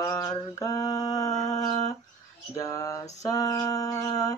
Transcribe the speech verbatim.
harga jasa